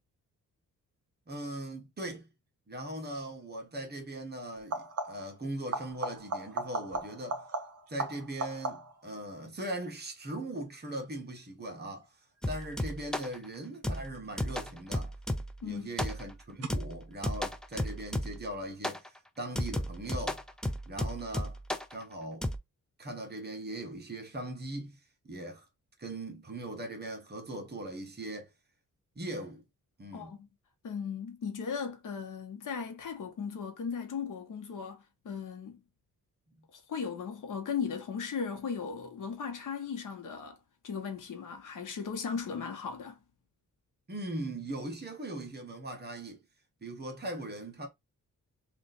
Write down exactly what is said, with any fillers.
嗯，对。然后呢，我在这边呢，呃，工作生活了几年之后，我觉得在这边，呃，虽然食物吃的并不习惯啊，但是这边的人还是蛮热情的，有嗯些也很淳朴。然后在这边结交了一些当地的朋友，然后呢，刚好看到这边也有一些商机，也跟朋友在这边合作做了一些业务。嗯。哦，嗯，你觉得呃，在泰国工作跟在中国工作，嗯，会有文化，呃，跟你的同事会有文化差异上的这个问题吗？还是都相处的蛮好的？嗯，有一些会有一些文化差异，比如说泰国人他